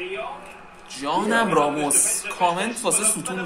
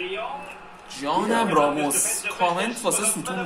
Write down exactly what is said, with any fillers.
جانم راموس کامنت واسه ستون